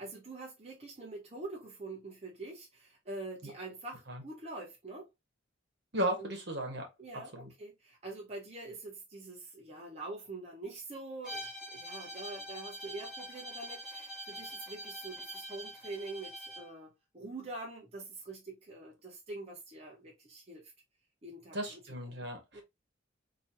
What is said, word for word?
Also du hast wirklich eine Methode gefunden für dich, äh, die Ja, einfach total. gut läuft, ne? Ja, würde ich so sagen, ja, Ja, absolut. okay. Also bei dir ist jetzt dieses, ja, Laufen dann nicht so, ja, da da hast du eher Probleme damit. Für dich ist wirklich so dieses Home-Training mit, äh, Rudern, das ist richtig, äh, das Ding, was dir wirklich hilft, jeden Tag Das stimmt, anzufangen. ja.